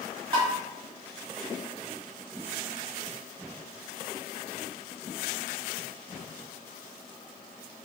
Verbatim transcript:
(no speech)